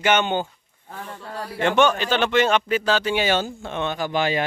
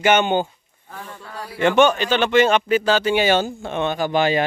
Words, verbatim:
Gamo. Yan po, ito na po yung update natin ngayon, mga kabayan.